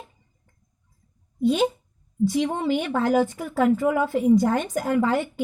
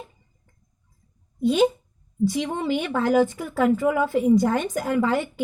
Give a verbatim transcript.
ये जीवों में biological control of enzymes and bio